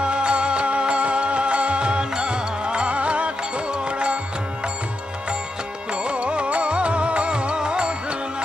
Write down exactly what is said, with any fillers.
(no speech)